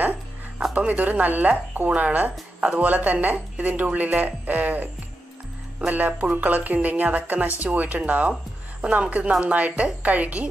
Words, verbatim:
അപ്പം ഇതൊരു നല്ല കൂണാണ്. അതുപോലെ തന്നെ ഇതിൻ്റെ ഉള്ളിലെ വല്ല പുഴുക്കളൊക്കെ ഉണ്ടെങ്കിൽ അതൊക്കെ നശിച്ചു പോയിട്ടുണ്ടാവും. അപ്പോൾ നമുക്കിത് നന്നായിട്ട് കഴുകി